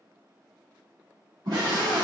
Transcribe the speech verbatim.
(no speech)